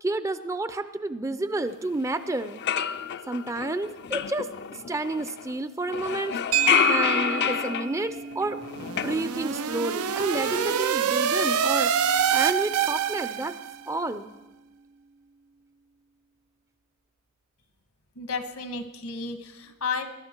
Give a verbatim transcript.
Care does not have to be visible to matter. Sometimes it's just standing still for a moment, and you can say minutes, or breathing slowly and letting the day begin or end with softness. That's all. Definitely. I